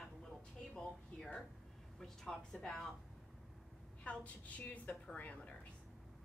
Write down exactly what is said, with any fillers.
have a little table here which talks about how to choose the parameters.